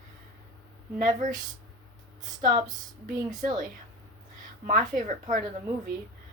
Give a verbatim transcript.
never s- stops being silly. My favorite part of the movie